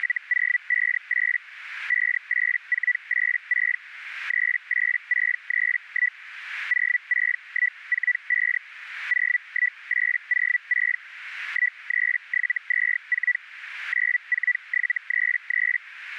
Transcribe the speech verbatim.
(no speech)